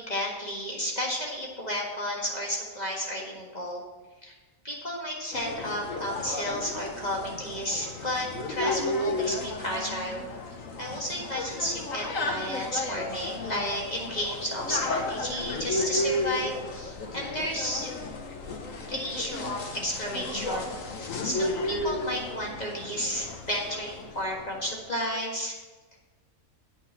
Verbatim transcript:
deadly, especially if weapons or supplies are involved. People might set up councils or committees, but trust will always be fragile. I also imagine secret alliance forming, like in games of strategy, just to survive. And there's the issue of exploration. Some people might want to risk venturing far from supplies,